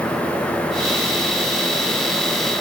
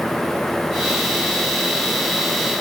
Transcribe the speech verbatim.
(no speech)